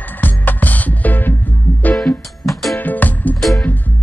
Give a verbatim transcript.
(no speech)